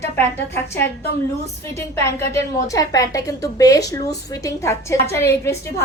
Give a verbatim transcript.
এটা প্যান্টটা থাকছে একদম লুজ ফিটিং প্যান্ট কাটের মধ্যে, আর প্যান্টটা কিন্তু বেশ লুজ ফিটিং থাকছে। আচ্ছা এই ড্রেসটি